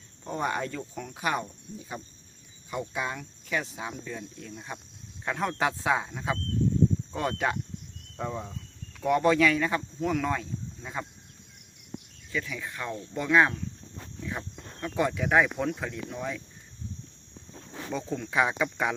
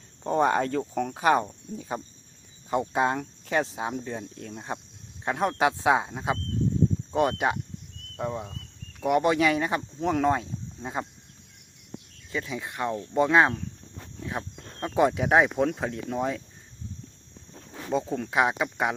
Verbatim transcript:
เพราะว่าอายุของข้าวนี่ครับข้าวกลางแค่สามเดือนเองนะครับขันเท่าตัดสานะครับก็จะแปลว่ากอบ่ใหญ่นะครับห่วงน้อยนะครับเฮ็ดให้ข้าวบ่งามนะครับแล้วก็จะได้ผลผลิตน้อยบ่คุ้มค่ากับการ